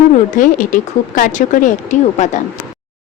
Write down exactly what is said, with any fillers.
রোধে এটি খুব কার্যকরী একটি উপাদান।